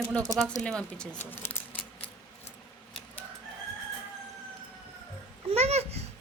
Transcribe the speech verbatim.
లేకుండా ఒక బాక్సులే పంపించేసి